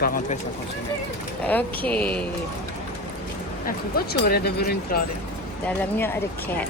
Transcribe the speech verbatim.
quarante pesos. Ok. Ecco, qua ci vorrei davvero entrare. Dalla mia ricchezza.